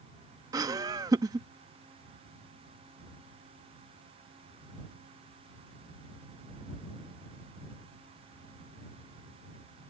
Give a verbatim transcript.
(no speech)